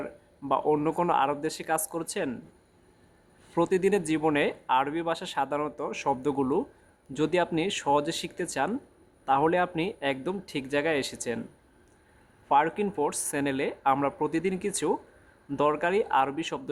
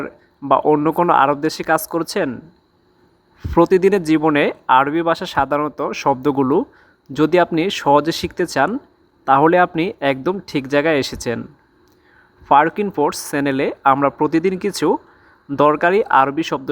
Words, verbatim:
বা অন্য কোনো আরব দেশে কাজ করছেন? প্রতিদিনের জীবনে আরবি ভাষা সাধারণত শব্দগুলো যদি আপনি সহজে শিখতে চান তাহলে আপনি একদম ঠিক জায়গায় এসেছেন। ফারুক ইনফোর্স চ্যানেলে আমরা প্রতিদিন কিছু দরকারি আরবি শব্দ